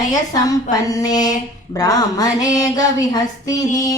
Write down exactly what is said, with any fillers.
संपन्ने ब्राह्मणे गविहस्तिनि